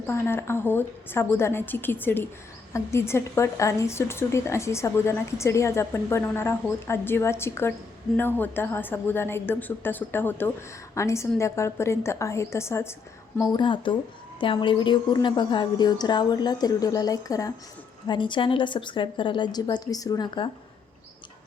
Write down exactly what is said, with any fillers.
पाहणार आहोत साबुदाण्याची खिचडी। अगदी झटपट आणि सुटसुटीत अशी साबुदाणा खिचडी आज आपण बनवणार आहोत। अजिबात चिकट न होता हा साबुदाणा एकदम सुट्टा सुट्टा होतो आणि संध्याकाळपर्यंत आहे तसाच मऊ राहतो। त्यामुळे व्हिडिओ पूर्ण बघा। व्हिडिओ जर आवडला तर व्हिडिओला लाईक करा आणि चॅनलला सबस्क्राईब करायला अजिबात विसरू नका।